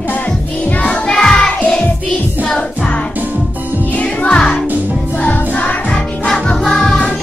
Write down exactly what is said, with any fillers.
'Cause we know that it's beach snow time. Here's why. The twelves are happy, clap along.